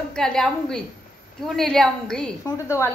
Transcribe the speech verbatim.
क्या ले आऊंगी, क्यों नहीं ले आऊंगी, सूट दो